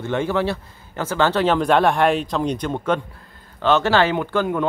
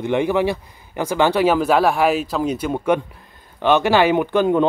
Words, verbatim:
thì lấy các bác nhá. Em sẽ bán cho anh em với giá là hai trăm nghìn trên một cân. À, cái này một cân của nó